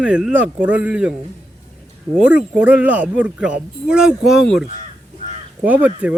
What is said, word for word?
எல்லா குரல்லையும் ஒரு குரலில் அவருக்கு அவ்வளோ கோபம் வருது. கோபத்தை